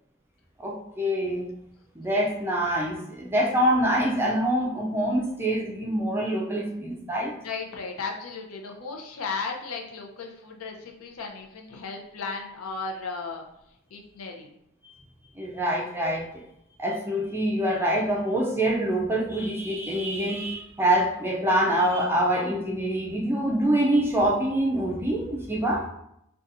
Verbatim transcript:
Okay, that's nice. That sounds nice. And home homestays give moral local experience, right? Right, right, absolutely. The host shared like local food recipes and even help plan our uh, itinerary. Right, right. Absolutely, you are right. The host shared local food recipes and even help uh, plan our, our itinerary. Did you do any shopping in Ooty, Shiva?